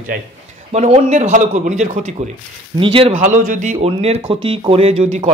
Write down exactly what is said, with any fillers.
চাই, মানে অন্যের ভালো করব নিজের ক্ষতি করে। নিজের ভালো যদি অন্যের ক্ষতি করে যদি